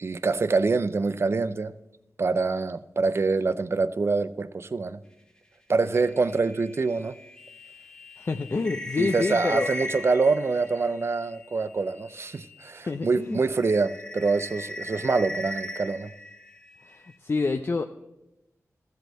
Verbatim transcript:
y café caliente, muy caliente, para, para que la temperatura del cuerpo suba, ¿no? Parece contraintuitivo, ¿no? Sí, Dices, sí, "Ah, hace pero mucho calor, me voy a tomar una Coca-Cola, ¿no? Muy, muy fría, pero eso es, eso es malo para el calor, ¿no? sí, de hecho,